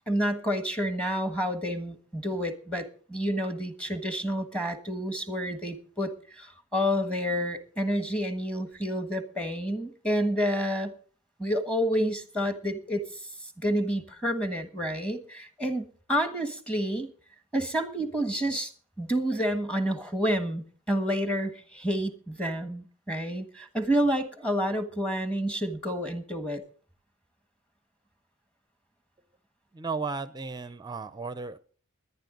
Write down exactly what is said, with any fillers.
I'm not quite sure now how they m- do it, but you know, the traditional tattoos where they put all their energy and you'll feel the pain. And uh, we always thought that it's going to be permanent, right? And honestly, uh, some people just do them on a whim and later hate them, right? I feel like a lot of planning should go into it. You know what? In uh, order